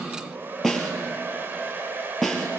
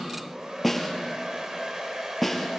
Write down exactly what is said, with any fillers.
(no speech)